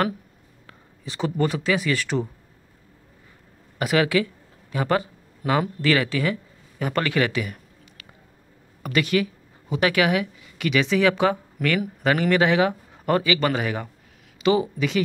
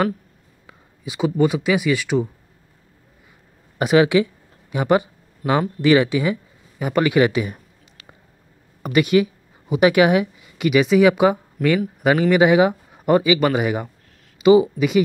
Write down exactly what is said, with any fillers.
इसको बोल सकते हैं सी एच टू। ऐसा करके यहाँ पर नाम दिए रहते हैं, यहाँ पर लिखे रहते हैं। अब देखिए होता क्या है कि जैसे ही आपका मेन रनिंग में रहेगा और एक बंद रहेगा, तो देखिए